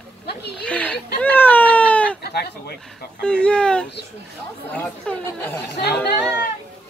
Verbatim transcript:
Lucky you. It takes a week to stop coming out.